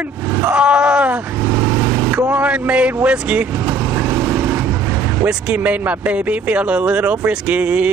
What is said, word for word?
Oh, corn made whiskey. Whiskey made my baby feel a little frisky.